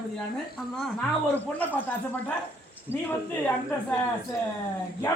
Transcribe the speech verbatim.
நான் ஒரு பொண்ணை பார்த்து ஆசைப்பட்டேன். நீ வந்து அந்த